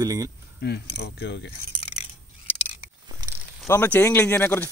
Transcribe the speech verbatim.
ഇല്ലെങ്കിൽ okay okay അപ്പോൾ നമ്മൾ ചെയിൻ ക്ലീൻ ചെയ്യാനെ കുറിച്ച്